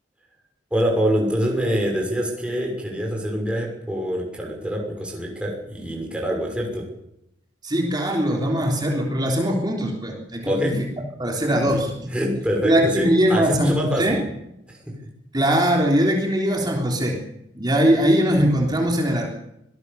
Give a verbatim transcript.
Hola Pablo, entonces me decías que querías hacer un viaje por carretera por Costa Rica y Nicaragua, ¿cierto? Sí, Carlos, vamos a hacerlo, pero lo hacemos juntos, pues. Hay que Ok, planificar para hacer a dos. Yo de perfecto, aquí me sí. llego a Así mucho San más fácil. José, claro, yo de aquí me llego a San José. Ya ahí, ahí nos encontramos en el aeropuerto.